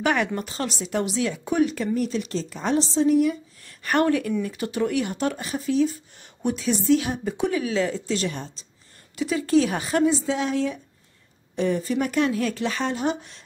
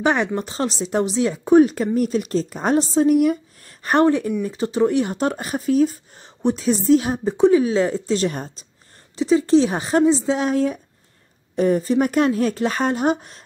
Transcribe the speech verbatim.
بعد ما تخلصي توزيع كل كمية الكيك على الصينية، حاولي انك تطرقيها طرق خفيف وتهزيها بكل الاتجاهات، تتركيها خمس دقايق في مكان هيك لحالها